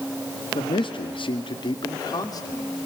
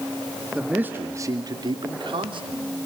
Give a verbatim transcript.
The mystery seemed to deepen constantly.